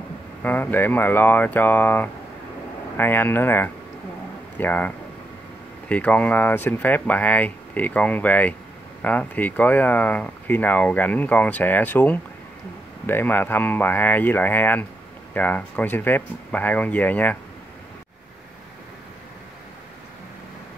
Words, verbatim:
đó, để mà lo cho hai anh nữa nè. Dạ. Thì con uh, xin phép bà hai thì con về đó, thì có uh, khi nào rảnh con sẽ xuống để mà thăm bà hai với lại hai anh. Dạ, con xin phép bà hai con về nha.